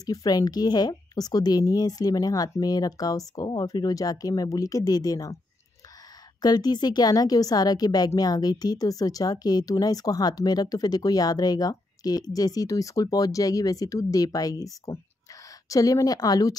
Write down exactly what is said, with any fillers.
उसकी फ्रेंड की है, उसको देनी है, इसलिए मैंने हाथ में रखा उसको और फिर वो जाके मैं बोली कि दे देना। गलती से क्या ना कि वो सारा के बैग में आ गई थी, तो सोचा कि तू ना इसको हाथ में रख तो फिर देखो याद रहेगा कि जैसी तू स्कूल पहुंच जाएगी वैसे तू दे पाएगी इसको। चलिए मैंने आलू